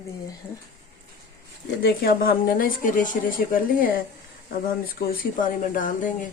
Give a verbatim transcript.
दिए हैं। ये देखिए अब हमने ना इसके रेशे रेशे कर लिए हैं। अब हम इसको उसी पानी में डाल देंगे।